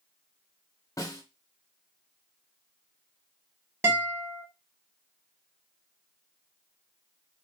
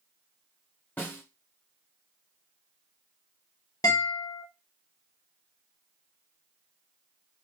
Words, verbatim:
(no speech)